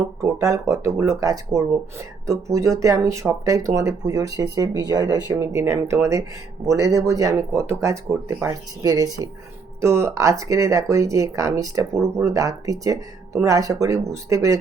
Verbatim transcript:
Total কতগুলো কাজ করব। তো পুজোতে আমি সবটাই তোমাদের পুজোর শেষে বিজয়া দশমীর দিনে আমি তোমাদের বলে দেবো যে আমি কত কাজ করতে পারছি পেরেছি। তো আজকের দেখো এই যে কামিজটা পুরো পুরো দাগ দিচ্ছে, তোমরা আশা করি বুঝতে পেরেছো।